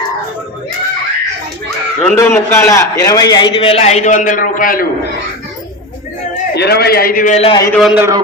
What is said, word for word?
రెండు ముక్కాల ఇరవై ఐదు వేల ఐదు వందల రూపాయలు ఇరవై ఐదు వేల ఐదు వందల రూపాయలు